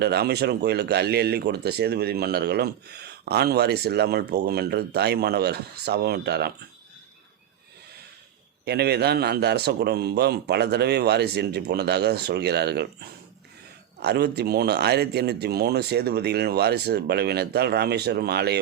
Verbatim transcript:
ராமேஸ்வரம் கோயிலுக்கு அள்ளி அள்ளி கொடுத்த சேதுபதி மன்னர்களும் ஆண் வாரிசு இல்லாமல் போகும் என்று தாய்மானவர் சாபமிட்டாராம். எனவே தான் அந்த அரச குடும்பம் பல தடவை வாரிசின்றி போனதாக சொல்கிறார்கள். அறுபத்தி மூணு ஆயிரத்தி எண்ணூற்றி மூணு சேதுபதிகளின் வாரிசு பலவீனத்தால் ராமேஸ்வரம் ஆலய